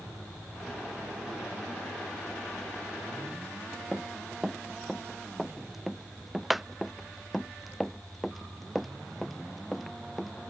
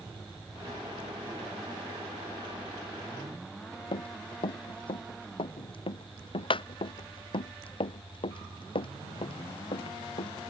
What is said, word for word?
(no speech)